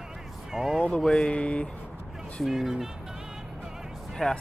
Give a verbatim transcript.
all the way to past